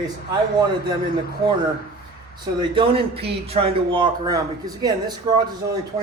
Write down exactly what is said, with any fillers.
I wanted them in the corner so they don't impede trying to walk around, because again, this garage is only twenty